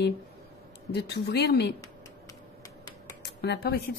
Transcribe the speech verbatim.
de t'ouvrir, mais on n'a pas réussi